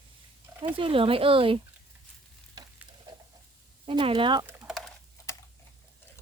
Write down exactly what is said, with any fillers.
ให้ช่วยเหลือไหมเอ่ยไปไหนแล้ว